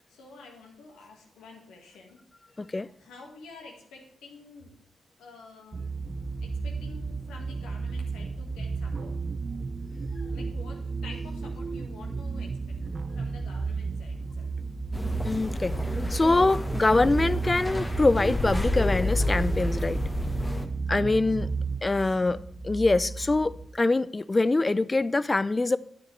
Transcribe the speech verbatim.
So I want to ask one question. Okay. How we are expecting um, expecting from the government side to get support? Like what type of support you want to expect from the government side itself? Mm, Okay. So government can provide public awareness campaigns, right? I mean, uh, yes. So I mean, you- when you educate the families